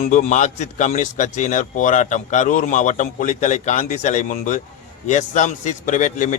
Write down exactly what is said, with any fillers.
முன்பு Marxist communist கட்சியினர் போராட்டம். கரூர் மாவட்டம் குளித்தலை காந்தி சிலை முன்பு S M six private limited